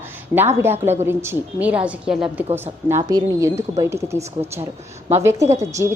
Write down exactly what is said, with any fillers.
నా విడాకుల గురించి మీ రాజకీయ లబ్ధి కోసం నా పేరుని ఎందుకు బయటికి తీసుకువచ్చారు? మా వ్యక్తిగత జీవితం